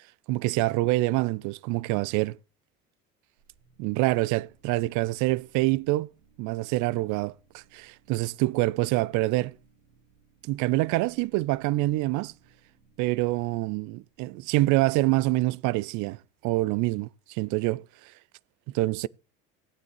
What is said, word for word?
como que se arruga y demás, entonces como que va a ser raro, o sea, tras de que vas a ser feito, vas a ser arrugado, entonces tu cuerpo se va a perder. En cambio la cara sí, pues va cambiando y demás, pero mm, eh, siempre va a ser más o menos parecida o lo mismo, siento yo. Entonces,